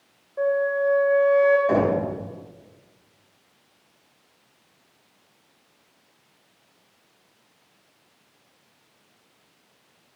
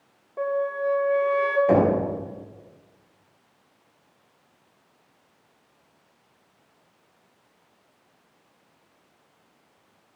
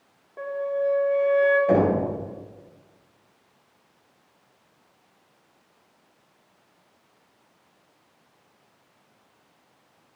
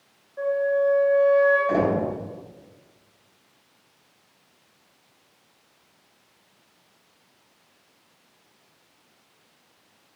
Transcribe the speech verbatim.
(no speech)